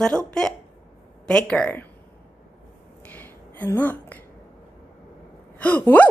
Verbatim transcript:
a little bit bigger. And look. Woo!